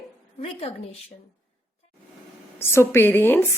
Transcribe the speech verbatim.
recognition. So parents,